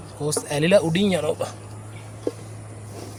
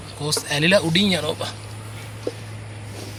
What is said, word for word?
කොස් ඇලිලා උඩින් යනවා බා.